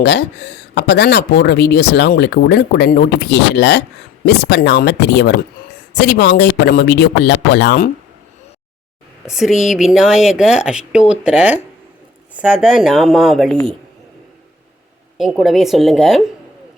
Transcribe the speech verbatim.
அப்போ தான் நான் போடுற வீடியோஸ் எல்லாம் உங்களுக்கு உடனுக்குடன் நோட்டிஃபிகேஷனில் மிஸ் பண்ணாமல் தெரிய வரும். சரி வாங்க இப்போ நம்ம வீடியோக்குள்ளே போகலாம். ஸ்ரீ விநாயக அஷ்டோத்திர சதநாமாவளி என் கூடவே சொல்லுங்கள்.